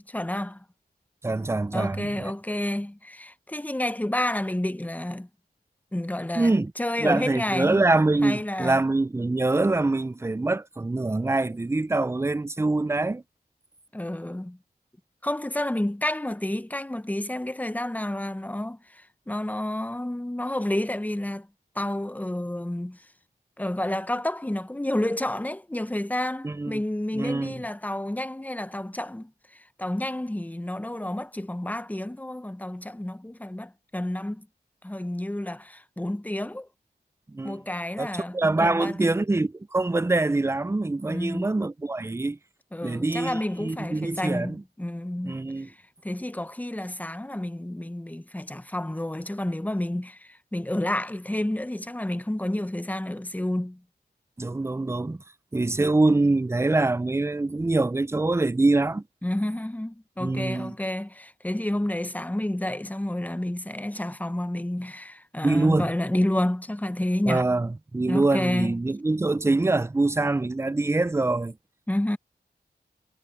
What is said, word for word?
Chuẩn không? Trần trần Ok, trần. ok. Thế thì ngày thứ ba là mình định là ừ, gọi Ừ. là chơi ở Bạn hết phải nhớ ngày là hay mình là là mình phải nhớ là mình phải mất khoảng nửa ngày để đi tàu lên Seoul đấy. ờ, không, thực ra là mình canh một tí, canh một tí xem cái thời gian nào là nó nó nó nó hợp lý, tại vì là tàu ở ở gọi là cao tốc thì nó cũng nhiều lựa chọn đấy, nhiều thời gian. Ừ. Mình mình nên đi Ừ. là tàu nhanh hay là tàu chậm? Tàu nhanh thì nó đâu đó mất chỉ khoảng ba tiếng thôi, còn tàu chậm nó cũng phải mất gần năm, hình như là bốn tiếng, Ừ. một cái Nói chung là là ba gần bốn ba tiếng tiếng thì cũng không vấn đề gì lắm, mình coi như mất một buổi để Ừ, chắc là đi mình cũng phải phải di dành. chuyển. Ừ. Ừ. Thế thì có khi là sáng là mình mình mình phải trả phòng rồi, chứ còn nếu mà mình mình ở lại thêm nữa thì chắc là mình không có nhiều thời gian ở Seoul. Đúng đúng đúng, thì Seoul mình thấy là mới cũng nhiều cái chỗ để đi lắm. Ok, Ừ. ok. Thế thì hôm đấy sáng mình dậy xong rồi là mình sẽ trả phòng và mình Đi à, gọi luôn. là đi luôn, chắc là thế nhỉ. Ờ, đi Ok. luôn thì những cái chỗ chính ở Busan mình đã đi hết rồi.